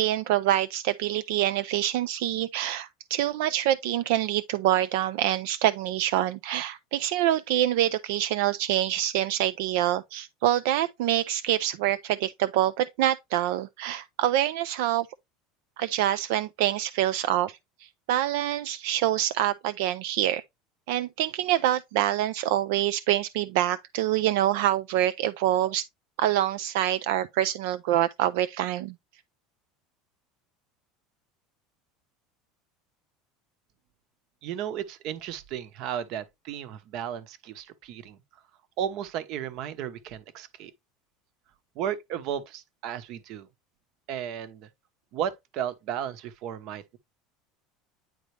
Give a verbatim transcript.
routine provides stability and efficiency. Too much routine can lead to boredom and stagnation. Mixing routine with occasional change seems ideal. Well, that makes keeps work predictable but not dull. Awareness helps adjust when things feels off. Balance shows up again here. And thinking about balance always brings me back to, you know, how work evolves alongside our personal growth over time. You know, it's interesting how that theme of balance keeps repeating, almost like a reminder we can't escape. Work evolves as we do, and what felt balanced before might